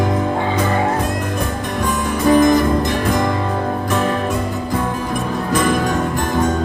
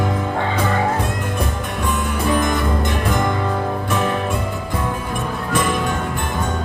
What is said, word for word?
(no speech)